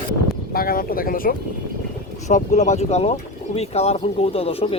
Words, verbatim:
বাগানটা দেখেন দর্শক, সবগুলো বাজু কালো, খুবই কালারফুল কবুতর দর্শক।